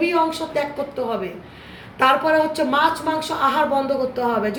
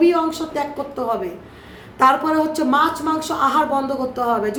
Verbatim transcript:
চর্বি অংশ ত্যাগ করতে হবে। তারপরে হচ্ছে মাছ মাংস আহার বন্ধ করতে হবে।